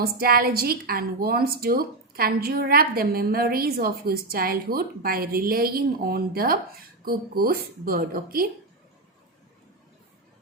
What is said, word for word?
nostalgic and wants to conjure up the memories of his childhood by relying on the cuckoo's bird. Okay.